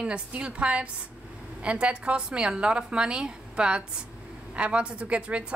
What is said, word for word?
in the steel pipes, and that cost me a lot of money, but I wanted to get rid